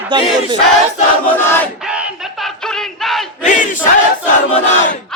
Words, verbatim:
দান করবে।